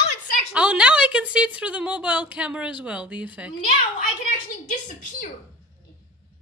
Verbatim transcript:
it's actually... Oh, now I can see it through the mobile camera as well, the effect. Now I can actually disappear.